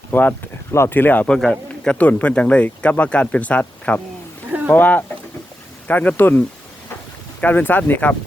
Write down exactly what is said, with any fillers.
เพราะว่ารอบที่แล้วเพิ่นก็กระตุ้นเพิ่นจังได้กลับมาการเป็นสัตว์ครับเพราะว่าการกระตุ้นการเป็นสัตว์นี่ครับ